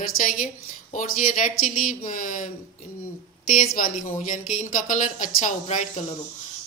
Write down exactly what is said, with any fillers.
चाहिए और ये रेड चिली तेज़ वाली हो, यानी कि इनका कलर अच्छा हो, ब्राइट कलर हो।